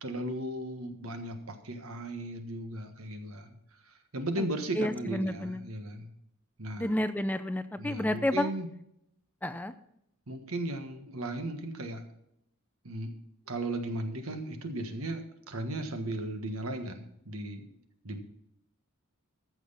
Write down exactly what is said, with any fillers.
terlalu banyak pakai air juga kayak gitu kan. Yang penting Oke, bersih iya kan sih, bener mandinya, bener. ya kan. Nah Bener bener bener, tapi nah berarti Abang mungkin heeh. mungkin yang lain mungkin kayak, mmm, kalau lagi mandi kan itu biasanya kerannya sambil dinyalain kan, di di